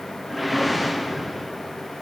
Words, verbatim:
(no speech)